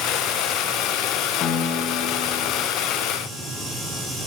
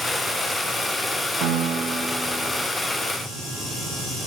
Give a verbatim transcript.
(no speech)